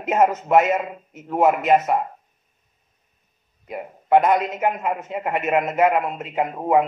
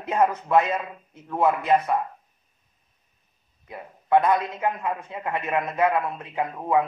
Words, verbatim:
dia harus bayar luar biasa. Ya, padahal ini kan harusnya kehadiran negara memberikan ruang